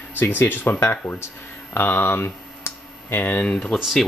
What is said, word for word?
So you can see it just went backwards. Um, and let's see.